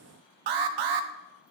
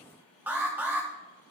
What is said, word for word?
(no speech)